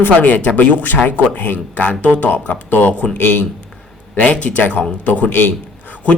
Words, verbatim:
ผู้ฟังเนี่ยจะประยุกต์ใช้กฎแห่งการโต้ตอบกับตัวคุณเองและจิตใจของตัวคุณเองคุณ